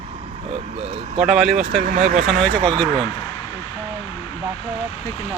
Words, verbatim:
কটা বালি বস্তা এরকমভাবে বসানো হয়েছে, কত দূর পর্যন্ত? বাঁকুড়া থেকে না